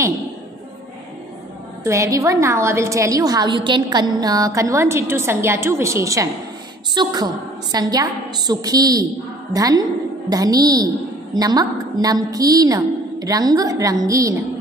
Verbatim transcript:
So everyone, now I will tell you how you can con uh, convert it to Sangya to Visheshan. Sukh, Sangya, Sukhi. Dhan, Dhani. Namak, Namkeen. Rang, Rangeen.